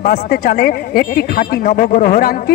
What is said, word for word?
বাঁচতে চালে একটি খাঁটি নবগ্রহ রাঙ্কি